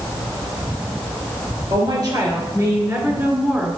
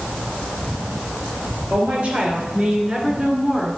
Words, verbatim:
Oh, my child, may you never know more